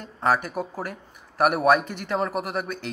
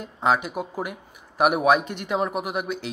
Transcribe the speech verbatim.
আট একক করে, তাহলে ওয়াই কেজিতে আমার কত থাকবে